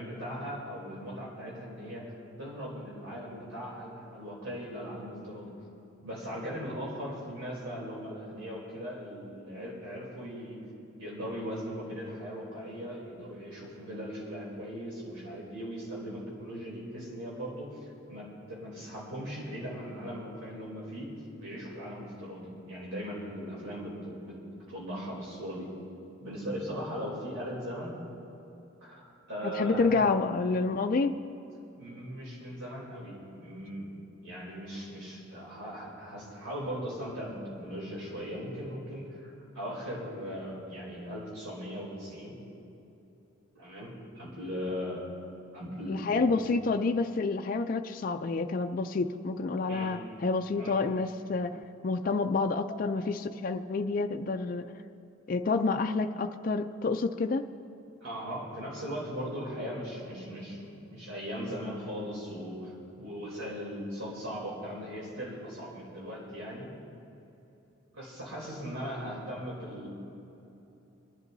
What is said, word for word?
بتاعها او المتعه بتاعتها ان هي تهرب من العالم بتاعها الواقعي الى العالم الافتراضي. بس على الجانب الاخر في ناس بقى اللي هم الاغنياء وكده اللي عر- عرفوا ي- يقدروا يوازنوا ما بين الحياه الواقعيه، يقدروا يعيشوا في فيلا شكلها كويس ومش عارف ايه، ويستخدموا التكنولوجيا دي بحيث ان هي برضه ما ت- ما تسحبهمش بعيدا عن العالم الواقعي اللي هم فيه، ويعيشوا في العالم الافتراضي. يعني دايما الافلام بت... بت... بتوضحها بالصوره دي. بالنسبه لي بصراحه لو في آلة زمن، هتحب آه ترجع للماضي؟ م- مش من زمان قوي، م- يعني مش مش ه- ه- هحاول برضه استمتع بالتكنولوجيا شويه. ممكن ممكن اواخر آه، يعني ألف وتسعمية وتسعين. تمام. قبل قبل الحياة البسيطة دي، بس الحياة ما كانتش صعبة، هي كانت بسيطة، ممكن نقول م- عليها حياة بسيطة. م- الناس مهتمة ببعض أكتر، مفيش سوشيال ميديا، تقدر تقعد مع أهلك أكتر. تقصد كده؟ اه في نفس الوقت برضو الحياة مش مش مش مش أيام زمان خالص، و... ووسائل الاتصال صعبة والكلام ده، هي ستيل أصعب من دلوقتي يعني. بس حاسس إن أنا ههتم بال